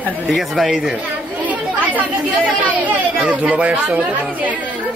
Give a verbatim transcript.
ঠিক আছে ভাই, এই যে দুলো ভাই আসছে।